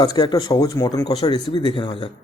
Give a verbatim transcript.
আজকে একটা সহজ মটন কষা রেসিপি দেখে নেওয়া যাক।